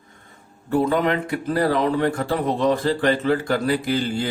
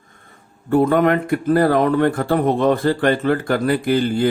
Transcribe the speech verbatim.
tournament कितने round में खत्म होगा उसे कैलकुलेट करने के लिए